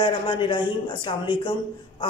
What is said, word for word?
बिस्मिल्लाहिर्रहमानिर्रहीम। अस्सलाम वालेकुम।